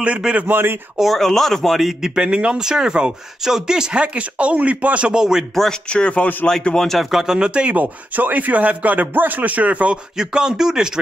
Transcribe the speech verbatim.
a little bit of money or a lot of money depending on the servo. So this hack is only possible with brushed servos like the ones I've got on the table. So if you have got a brushless servo, you can't do this trick.